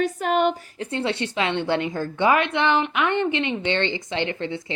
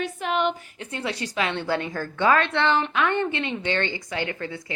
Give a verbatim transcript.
herself. It seems like she's finally letting her guard down. I am getting very excited for this character.